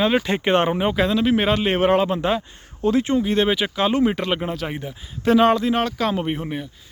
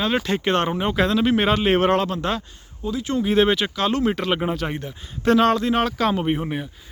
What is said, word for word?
ਜਿਹੜੇ ਠੇਕੇਦਾਰ ਹੁੰਦੇ ਉਹ ਕਹਿੰਦੇ ਨੇ ਵੀ ਮੇਰਾ ਲੇਬਰ ਵਾਲਾ ਬੰਦਾ ਉਹਦੀ ਝੂੰਗੀ ਦੇ ਵਿੱਚ ਕੱਲ੍ਹ ਨੂੰ ਮੀਟਰ ਲੱਗਣਾ ਚਾਹੀਦਾ, ਤੇ ਨਾਲ ਦੀ ਨਾਲ ਕੰਮ ਵੀ ਹੁੰਦੇ ਆ।